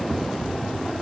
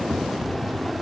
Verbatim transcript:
(no speech)